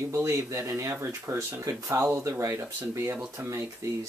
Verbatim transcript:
You believe that an average person could follow the write-ups and be able to make these